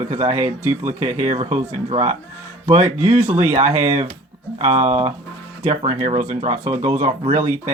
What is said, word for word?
because I had duplicate heroes and drop. But usually I have uh, different heroes and drop, so it goes off really fast.